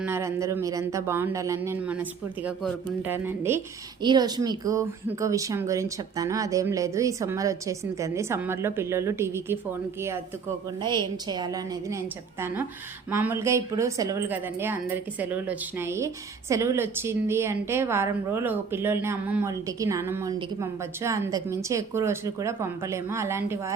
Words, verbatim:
ఉన్నారు అందరూ మీరంతా బాగుండాలని నేను మనస్ఫూర్తిగా కోరుకుంటానండి. ఈరోజు మీకు ఇంకో విషయం గురించి చెప్తాను. అదేం లేదు, ఈ సమ్మర్ వచ్చేసింది కదండి. సమ్మర్లో పిల్లలు టీవీకి ఫోన్కి అతుక్కోకుండా ఏం చేయాలనేది నేను చెప్తాను. మామూలుగా ఇప్పుడు సెలవులు కదండి, అందరికీ సెలవులు వచ్చినాయి. సెలవులు వచ్చింది అంటే వారం రోజులు పిల్లల్ని అమ్మమ్మ వాళ్ళ ఇంటికి నాన్నమ్మ వాళ్ళ ఇంటికి పంపచ్చు. అంతకు మించి ఎక్కువ రోజులు కూడా పంపలేము. అలాంటి